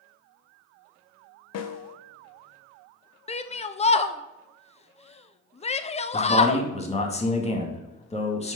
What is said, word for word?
Leave me alone! Leave me alone! His body was not seen again, though